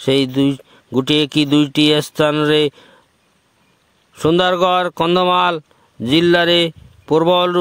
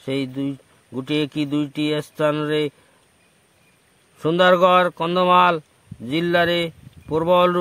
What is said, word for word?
ସେଇ ଦୁଇ ଗୋଟିଏ କି ଦୁଇଟି ସ୍ଥାନରେ ସୁନ୍ଦରଗଡ଼ କନ୍ଧମାଳ ଜିଲ୍ଲାରେ ପୂର୍ବରୁ